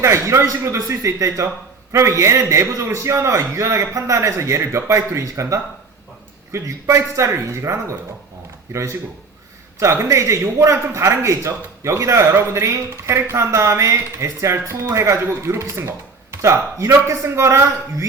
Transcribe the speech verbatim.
이런 식으로도 쓸 수 있다 했죠? 그러면 얘는 내부적으로 C 언어가 유연하게 판단해서 얘를 몇 바이트로 인식한다? 그래도 육 바이트짜리를 인식을 하는 거예요. 어, 이런 식으로. 자, 근데 이제 요거랑 좀 다른 게 있죠? 여기다가 여러분들이 캐릭터 한 다음에 에스티알 투 해가지고 이렇게 쓴 거. 자, 이렇게 쓴 거랑 위